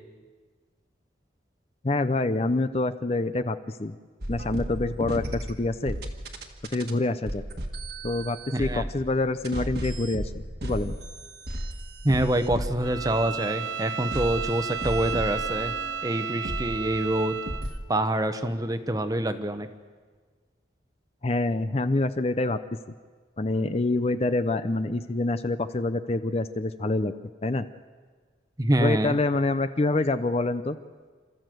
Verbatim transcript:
হ্যাঁ ভাই, আমিও তো আসলে এটাই ভাবতেছি। না, সামনে তো বেশ বড় একটা ছুটি আছে, তো থেকে ঘুরে আসা যাক। তো ভাবতেছি হ্যাঁ, কক্সেস বাজার আর সেন্ট মার্টিন থেকে ঘুরে আসি, কি বলেন? হ্যাঁ ভাই, কক্সবাজার যাওয়া যায়। এখন তো জোস একটা ওয়েদার আছে। এই বৃষ্টি, এই রোদ, পাহাড় আর সমুদ্র দেখতে ভালোই লাগবে অনেক। হ্যাঁ হ্যাঁ, আমিও আসলে এটাই ভাবতেছি। মানে এই ওয়েদারে বা মানে এই সিজনে আসলে কক্সেস বাজার থেকে ঘুরে আসতে বেশ ভালোই লাগবে, তাই না? তো এই হ্যাঁ, তাহলে মানে আমরা কিভাবে যাব বলেন তো?